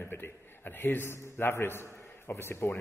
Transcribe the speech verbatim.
anybody. And his Lavery's obviously born in